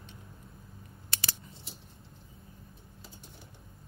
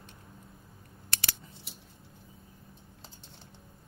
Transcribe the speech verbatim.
(no speech)